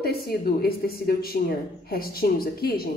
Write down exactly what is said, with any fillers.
tecido, esse tecido eu tinha restinhos aqui, gente.